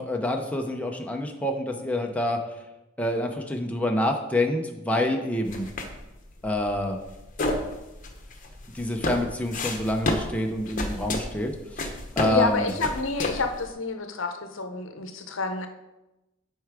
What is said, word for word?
Äh, da hattest du das nämlich auch schon angesprochen, dass ihr halt da, äh, in Anführungsstrichen drüber nachdenkt, weil eben, äh, diese Fernbeziehung schon so lange besteht und im Raum steht. Ja, aber Ähm ich habe nie, ich habe das nie in Betracht gezogen, mich zu trennen.